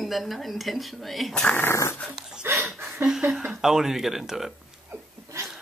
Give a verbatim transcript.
Then not intentionally. I won't even get into it.